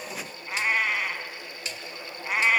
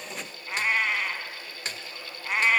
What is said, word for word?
(no speech)